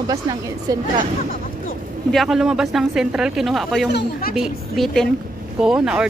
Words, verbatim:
Lumabas ng Central. Hindi ako lumabas ng Central. Kinuha ko yung B ten ko na order.